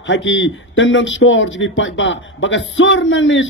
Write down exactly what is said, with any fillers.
haki tengnam skor jigi pai ba baga sur nang ni